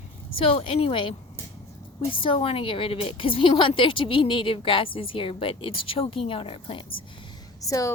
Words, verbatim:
So anyway, we still want to get rid of it because we want there to be native grasses here, but it's choking out our plants. So